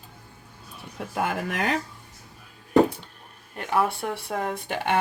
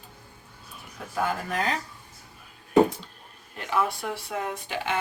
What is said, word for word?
Put that in there. It also says to add